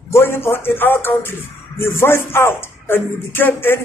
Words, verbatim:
going on in our country. We voiced out and we became any